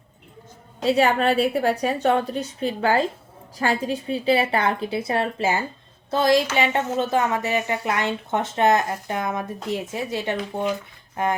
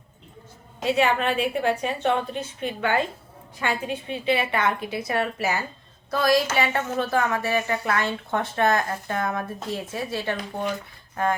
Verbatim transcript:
এই যে আপনারা দেখতে পাচ্ছেন চৌত্রিশ ফিট বাই সাঁত্রিশ ফিটের একটা আর্কিটেকচারাল প্ল্যান। তো এই প্ল্যানটা মূলত আমাদের একটা ক্লায়েন্ট খসড়া একটা আমাদের দিয়েছে, যেটার উপর